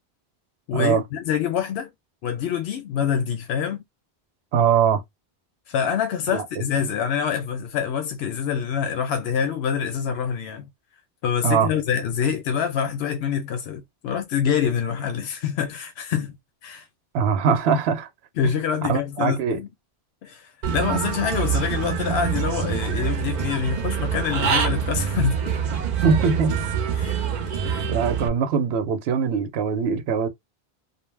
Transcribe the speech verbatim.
اه. وننزل اجيب واحده واديله دي بدل دي، فاهم؟ اه. فانا كسرت ازازه، يعني انا واقف بس- ماسك الازازه اللي انا راح اديها له بدل الازازه الرهن يعني. فمسكها اه. وزهقت بقى، فراحت وقعت مني اتكسرت، فرحت جاري من المحل. اه. كان مش فاكر عندي كام عملت معاك سنه. ايه؟ لا ما حصلش حاجه، بس الراجل بقى طلع قاعد يروق ي- ي- يحوش مكان الازازه اللي اتكسرت. يعني كنا بناخد غطيان الكوازيق الكوات.